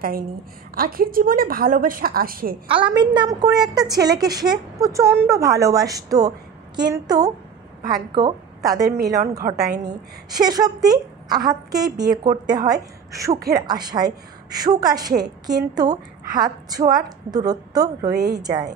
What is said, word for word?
কাহিনী। আখির জীবনে ভালোবাসা আসে। আলামিন নাম করে একটা ছেলেকে সে প্রচণ্ড ভালোবাসত, কিন্তু ভাগ্য তাদের মিলন ঘটায়নি। শেষ অবধি আহাতকেই বিয়ে করতে হয় সুখের আশায়। সুখ আসে কিন্তু হাত ছোঁয়ার দূরত্ব রয়েই যায়।